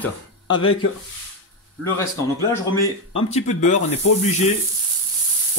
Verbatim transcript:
avec le restant. Donc là, je remets un petit peu de beurre. On n'est pas obligé.